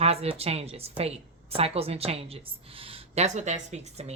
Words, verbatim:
positive changes, fate, cycles and changes. That's what that speaks to me.